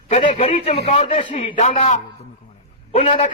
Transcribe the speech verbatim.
ਕਦੇ ਗੜੀ ਚਮਕੌਰ ਦੇ ਸ਼ਹੀਦਾਂ ਦਾ ਉਹਨਾਂ ਦਾ